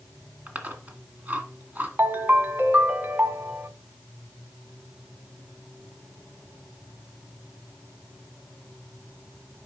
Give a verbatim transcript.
(no speech)